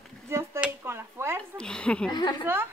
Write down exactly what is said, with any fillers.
Yo estoy con la fuerza.